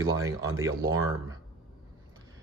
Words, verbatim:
relying on the alarm